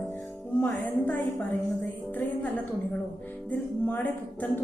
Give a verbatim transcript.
ഉമ്മ എന്തായി പറയുന്നത്? ഇത്രയും നല്ല തുണികളോ? ഇതിൽ ഉമ്മയുടെ പുത്തൻ